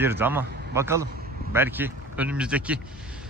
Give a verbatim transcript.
girdi ama bakalım. Belki önümüzdeki